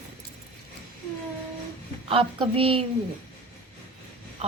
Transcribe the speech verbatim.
आप कभी